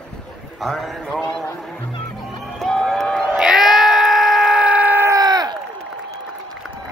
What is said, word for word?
I know.